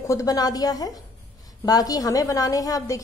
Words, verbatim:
खुद बना दिया है, बाकी हमें बनाने हैं। अब देखिए